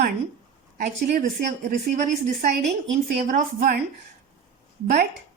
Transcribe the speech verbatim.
one, actually receive, receiver is deciding in favor of one, but